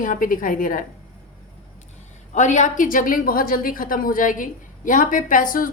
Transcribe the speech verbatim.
यहाँ पे दिखाई दे रहा है। और ये आपकी जगलिंग बहुत जल्दी खत्म हो जाएगी। यहाँ पे पैसों